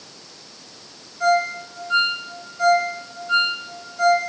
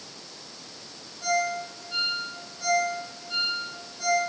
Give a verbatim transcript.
(no speech)